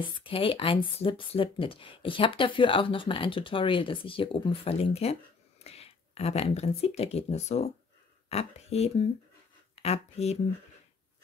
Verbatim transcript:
S K, ein Slip Slip Knit. Ich habe dafür auch noch mal ein Tutorial, das ich hier oben verlinke. Aber im Prinzip, da geht nur so, abheben, abheben,